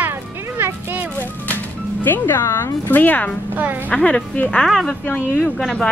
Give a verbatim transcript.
This is my favorite. Ding dong. Liam, what? I had a feel I have a feeling you're gonna buy